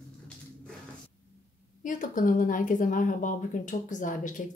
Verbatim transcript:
YouTube kanalından herkese merhaba. Bugün çok güzel bir kek